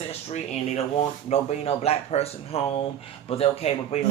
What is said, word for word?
ancestry, and they don't want no bring no black person home, but they're okay with bringing